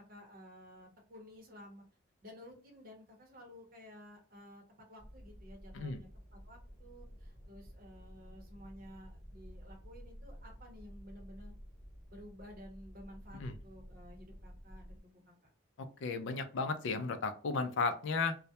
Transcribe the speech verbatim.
Kakak uh, tekuni selama dan rutin dan Kakak selalu kayak, eee, tepat waktu gitu ya, jadwalnya Mhm. tepat waktu, terus, eee, semuanya dilakuin itu apa nih yang bener-bener berubah dan bermanfaat Mhm. untuk, eee, hidup Kakak dan tubuh Kakak? Oke, banyak banget sih ya menurut aku manfaatnya